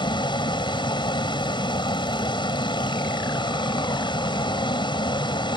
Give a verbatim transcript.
(no speech)